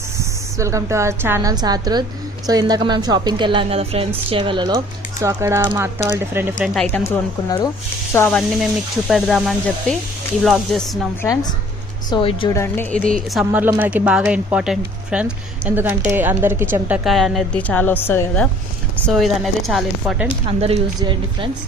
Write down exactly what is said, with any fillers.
Welcome to our channel సాత్రుత్. So ఇందాక మనం షాపింగ్కి వెళ్ళాం కదా ఫ్రెండ్స్ చేవెళ్ళలో. సో అక్కడ మా అత్త వాళ్ళు డిఫరెంట్ డిఫరెంట్ ఐటమ్స్ కొనుక్కున్నారు. సో అవన్నీ మేము మీకు చూపెడదామని చెప్పి ఈ వ్లాగ్ చేస్తున్నాం ఫ్రెండ్స్. సో ఇది చూడండి, ఇది సమ్మర్లో మనకి బాగా ఇంపార్టెంట్ ఫ్రెండ్స్, ఎందుకంటే అందరికీ చెమటకాయ అనేది చాలా వస్తుంది కదా. సో ఇది అనేది చాలా ఇంపార్టెంట్, అందరూ యూజ్ చేయండి ఫ్రెండ్స్.